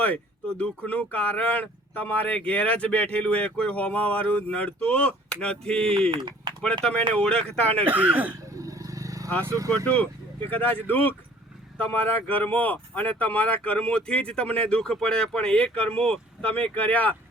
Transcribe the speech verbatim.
હોય તો દુઃખનું કારણ તમારે ઘેર જ બેઠેલું હોય, કોઈ હોમાવાળું નડતું નથી પણ તમે એને ઓળખતા નથી. હા શું ખોટું કે કદાચ દુઃખ તમારા ઘરમાં અને તમારા કર્મોથી જ તમને દુઃખ પડે, પણ એ કર્મો તમે કર્યા